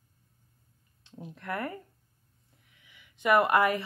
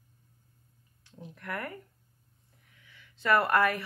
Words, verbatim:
Okay. So I